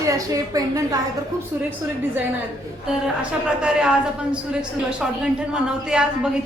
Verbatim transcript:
असे पेंडंट आहे तर खूप सुरेख सुरेख डिझाईन आहेत. तर अशा प्रकारे आज आपण सुरेख सुरेख शॉर्ट गंठन बनवते आज बघितलं.